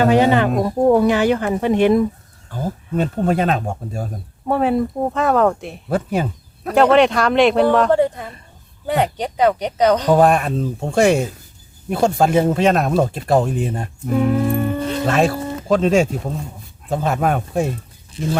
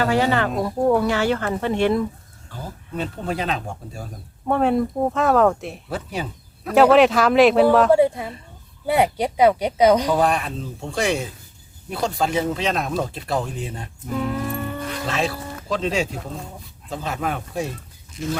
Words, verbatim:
พญานาคองค์ปู่องค์ย่าอยู่หันเพิ่นเห็นเอ้าแม่นปู่พญานาคบอกคนเดียวซั่นบ่แม่นปู่พาเว้าติเบิดยังเจ้าบ่ได้ถามเลขเพิ่นบ่บ่ได้ถามแม่เก็บเก่าเก็บเก่าเพราะว่าอันผมเคยมีคนฝันเรื่องพญานาคมันออกเก็บเก่าอีหลีนะหลายคนอยู่เด้ที่ผมสัมภาษณ์มาเคยยิน